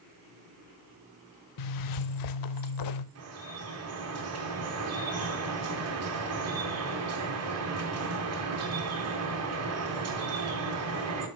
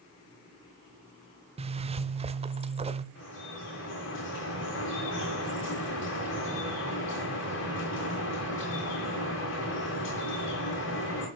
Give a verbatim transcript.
(no speech)